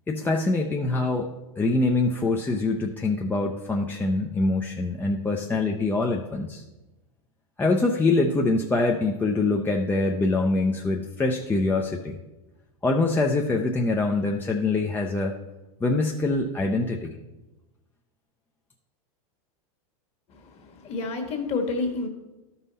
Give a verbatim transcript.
It's fascinating how renaming forces you to think about function, emotion, and personality all at once. I also feel it would inspire people to look at their belongings with fresh curiosity, almost as if everything around them suddenly has a whimsical identity. Yeah, I can totally